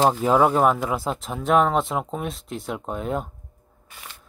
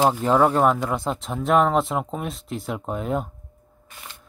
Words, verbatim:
막 여러 개 만들어서 전쟁하는 것처럼 꾸밀 수도 있을 거예요.